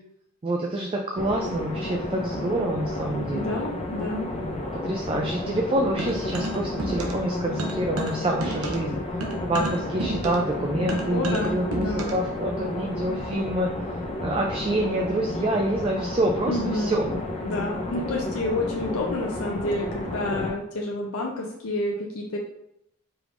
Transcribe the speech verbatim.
Вот это же так классно вообще, это так здорово на самом деле. Да, да. Потрясающе. Телефон вообще сейчас просто в телефоне сконцентрирована вся наша жизнь. Банковские счета, документы, Ну да, игры, да. музыка, фото, видео, фильмы, э, общение, друзья, я не знаю, всё, просто Мгм. всё. Да, ну, то есть и очень удобно на самом деле, когда те же вот банковские какие-то